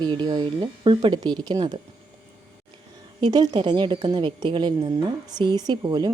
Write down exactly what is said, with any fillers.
വീഡിയോയിൽ ഉൾപ്പെടുത്തിയിരിക്കുന്നത്. ഇതിൽ തിരഞ്ഞെടുക്കുന്ന വ്യക്തികളിൽ നിന്ന് സി സി പോലും